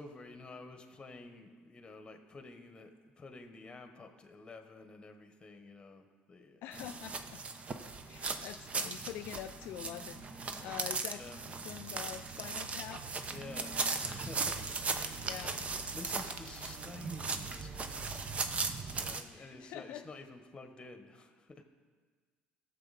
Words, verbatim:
over, you know, I was playing, you know, like putting the putting the amp up to eleven and everything, you know. The uh... That's funny, putting it up to eleven. Uh, is that yeah. from uh, Final Tap? Yeah. yeah. This is the strange. And it's, it's not even plugged in.